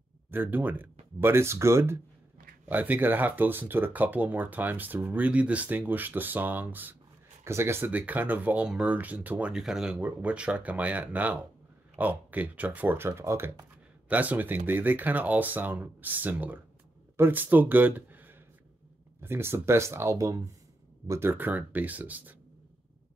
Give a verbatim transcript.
they're doing it. But it's good. I think I'd have to listen to it a couple of more times to really distinguish the songs. Because like I said, they kind of all merged into one. You're kind of going, where, what track am I at now? Oh, okay, track four, track four. Okay. That's the only thing. They, they kind of all sound similar. But it's still good. I think it's the best album with their current bassist.